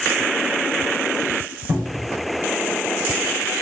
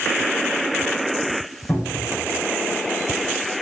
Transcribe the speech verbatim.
(no speech)